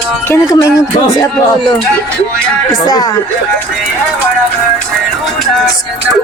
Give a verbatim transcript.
Kaya nagkamaingat po si Apollo. Isa.